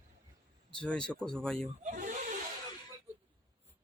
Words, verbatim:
જોઈ શકો છો ભાઈઓ.